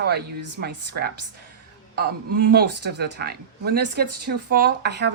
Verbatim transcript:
how I use my scraps um, most of the time. When this gets too full, I have